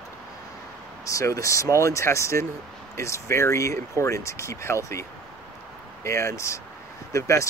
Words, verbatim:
So the small intestine is very important to keep healthy. And the best